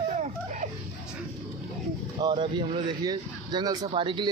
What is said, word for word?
और अभी हम लोग देखिए जंगल सफारी के लिए